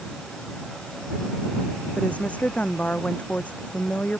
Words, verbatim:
But as Mister Dunbar went towards the familiar